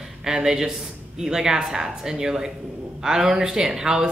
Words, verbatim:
and they just eat like asshats, and you're like, I don't understand. How is